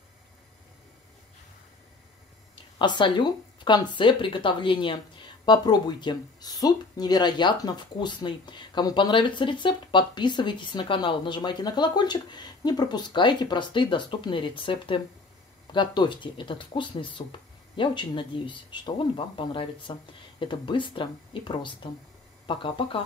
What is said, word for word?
А солю в конце приготовления. Попробуйте. Суп невероятно вкусный. Кому понравится рецепт, подписывайтесь на канал, нажимайте на колокольчик, не пропускайте простые доступные рецепты. Готовьте этот вкусный суп. Я очень надеюсь, что он вам понравится. Это быстро и просто. Пока-пока.